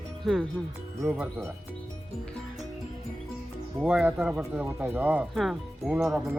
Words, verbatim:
Blue ಬರ್ತದೆ. ಹೂವು ಯಾವ ಥರ ಬರ್ತದೆ ಗೊತ್ತಾಯ್ತು? ಹೂನೂರ